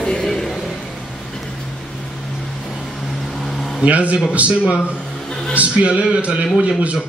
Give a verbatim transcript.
Nianze kwa kusema siku ya leo ya tarehe moja mwezi wa